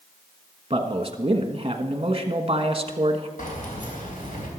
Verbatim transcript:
But most women have an emotional bias toward